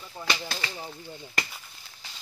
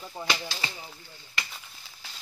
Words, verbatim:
coi hai bé nó ốm đâu bây giờ nè.